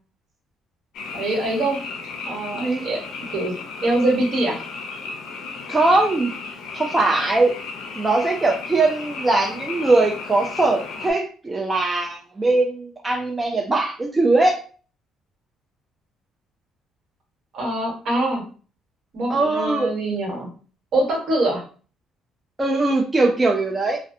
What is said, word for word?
ấy ấy không ờ, kiểu lờ giê bê tê à? Không, không phải. Nó sẽ kiểu thiên là những người có sở thích là bên anime Nhật Bản cái thứ ấy. Ờ, à bọn Ừ, ờ, gì nhở, otaku à? ừ, ừ, kiểu kiểu kiểu đấy.